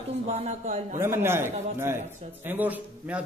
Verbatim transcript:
Ուրեմն նայեք, նայեք, այն որ մի